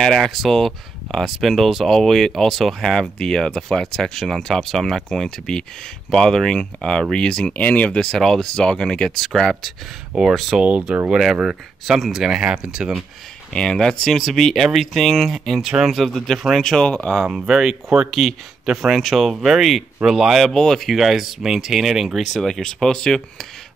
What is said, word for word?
axle uh, spindles always also have the uh, the flat section on top, so I'm not going to be bothering uh, reusing any of this at all. This is all going to get scrapped or sold or whatever. Something's going to happen to them. And that seems to be everything in terms of the differential. Um, very quirky differential, very reliable if you guys maintain it and grease it like you're supposed to.